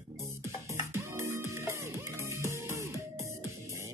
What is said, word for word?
(no speech)